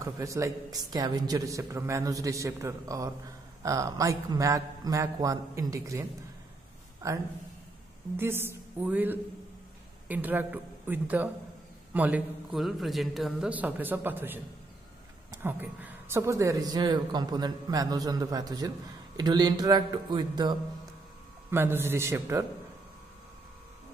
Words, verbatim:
macrophage like scavenger receptor, mannose receptor, or uh, M A C one integrin, and this will interact with the molecule present on the surface of pathogen. Okay, suppose there is a component mannose on the pathogen, it will interact with the mannose receptor